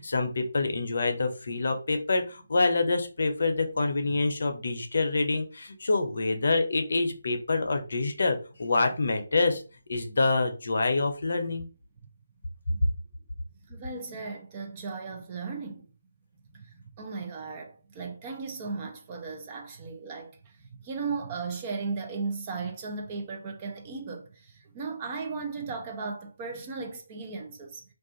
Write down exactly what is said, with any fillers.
Some people enjoy the feel of paper while others prefer the convenience of digital reading. So, whether it is paper or digital, what matters is the joy of learning. Well said, the joy of learning. Oh my God. Like, thank you so much for this, actually. Like, you know, uh, sharing the insights on the paper book and the ebook. Now, I want to talk about the personal experiences.